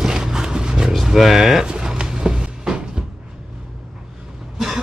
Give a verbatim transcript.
There's that.